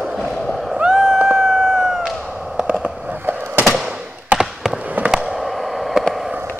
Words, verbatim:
(no speech)